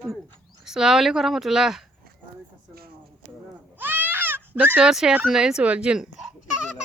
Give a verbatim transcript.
Assalamualaikum warahmatullah. Docteur seet na insi wal jin